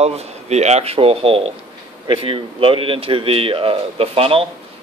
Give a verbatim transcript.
of the actual hole. If you load it into the uh, the funnel,